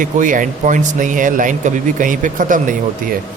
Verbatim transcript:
कोई and points नहीं है, लाइन कभी भी कहीं पे ख़त्म नहीं होती है।